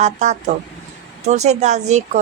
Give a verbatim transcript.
आता तो तुलसीदास जी को